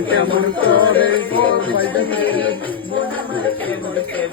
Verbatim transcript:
কেমন করে